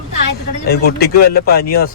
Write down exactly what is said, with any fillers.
കുട്ടിക്ക് വല്ല പനിയോ